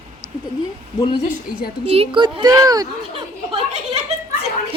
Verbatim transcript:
দিয়ে বললো যে এই যে এত কিছু